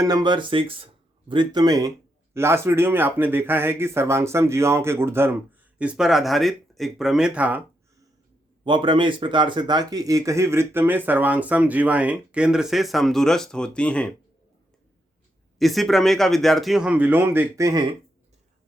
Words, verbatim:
Number six, वृत्त में last video में आपने देखा है कि सर्वांगसम जीवाओं के गुणधर्म, इस पर आधारित एक प्रमेय था। वह प्रमेय इस प्रकार से था कि एक ही वृत्त में सर्वांगसम जीवाएं केंद्र से समदूरस्थ होती हैं। इसी प्रमेय का विद्यार्थियों हम विलोम देखते हैं।